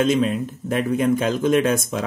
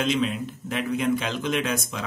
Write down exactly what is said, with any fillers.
element that we can calculate as per